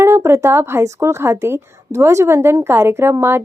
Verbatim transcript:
Pratap high school ખાતે ધ્વજવંદન કાર્યક્રમમાં